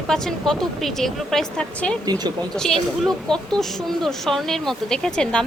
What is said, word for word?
পাচ্ছেন কত প্রিটি, এগুলো প্রাইস থাকছে তিনশো পঞ্চাশ টাকা। চেনগুলো কত সুন্দর স্বর্ণের মতো, দেখেছেন দাম